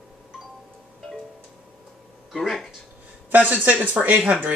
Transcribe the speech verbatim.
Correct. Fashion statements for eight hundred.